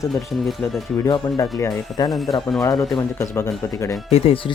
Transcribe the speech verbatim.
दर्शन घेतलं, त्याची व्हिडिओ आपण टाकली आहे. त्यानंतर आपण वळालो ते म्हणजे कसबा गणपतीकडे. इथे श्री